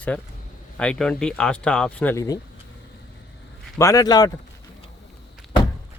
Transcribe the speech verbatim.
sir I twenty Asta optional ఇది bonnet lot